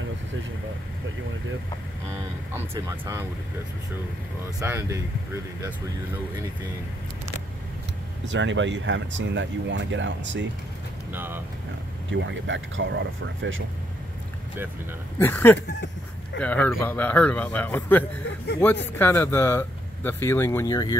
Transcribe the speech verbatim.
final decision about what you want to do? Um, I'm going to take my time with it, that's for sure. Uh, signing day, really, that's where you know anything. Is there anybody you haven't seen that you want to get out and see? Nah. No. Do you want to get back to Colorado for an official? Definitely not. Yeah, I heard about that. I heard about that one. What's kind of the the feeling when you're here?